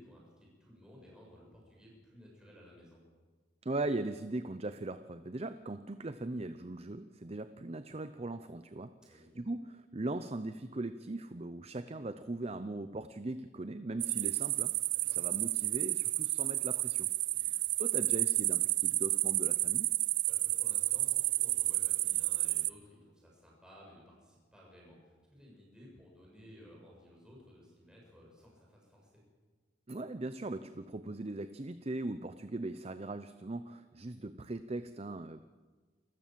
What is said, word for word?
pour impliquer tout le monde et rendre le portugais plus naturel à la maison? Ouais, il y a des idées qui ont déjà fait leurs preuves. Mais déjà, quand toute la famille, elle joue le jeu, c'est déjà plus naturel pour l'enfant, tu vois. Eh oui. Du coup, lance un défi collectif où, bah, où chacun va trouver un mot portugais qu'il connaît, même s'il est simple, hein, puis ça va motiver, et surtout sans mettre la pression. Toi, t'as déjà essayé d'impliquer d'autres membres de la famille? Bah, écoute, pour l'instant, c'est surtout entre moi et ma fille, hein, et d'autres, ils trouvent ça sympa, mais ne participent pas vraiment. Est-ce que tu as une idée pour donner euh, envie aux autres de s'y mettre euh, sans que ça fasse forcer? Ouais, bien sûr, bah, tu peux proposer des activités où le portugais, bah, il servira justement juste de prétexte, hein,